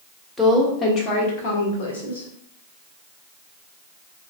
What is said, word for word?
dull and trite commonplaces.